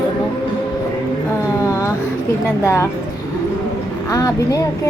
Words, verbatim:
പിന്നെന്താ ആ അഭിനയമൊക്കെ